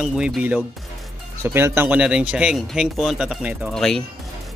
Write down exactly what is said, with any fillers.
bumibilog. So pinalitan ko na rin siya. Heng, heng po ang tatak nito. Okay.